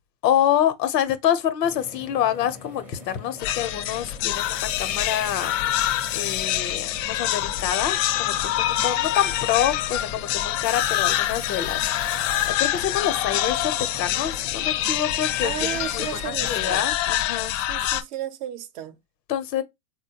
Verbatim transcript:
O, o sea, de todas formas, así lo hagas como externo. Sé que algunos tienen una cámara, eh, no sé, dedicada, como que un poquito, no tan pro, o sea, como que muy cara, pero algunas de las, creo que se llaman las Cybershot de Canon, no me equivoco, que tienen Ah, sí muy las buena he visto. calidad. Ajá. Sí, sí, sí las he visto. Entonces,